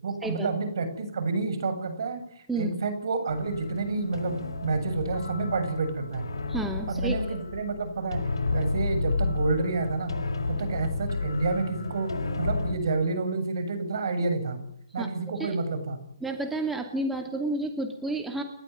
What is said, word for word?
वो सही मतलब बात अपनी है। प्रैक्टिस कभी नहीं स्टॉप करता है। हम्म। इनफैक्ट वो अगले जितने भी मतलब मैचेस होते हैं सब में पार्टिसिपेट करता है। हाँ और सही मैंने उसके जितने मतलब पता है, वैसे जब तक गोल्ड नहीं आया था ना तब तक एज सच इंडिया में किसी को मतलब ये जेवलिन वोवलिन से रिलेटेड उतना आइडिया नहीं था, ना हाँ किसी को कोई मुझे, मतलब था। मैं पता है मैं अपनी बात करूं, मुझे खुद को ही, हाँ